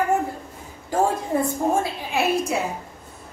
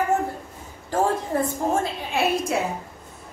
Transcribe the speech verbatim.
Two spoon eight.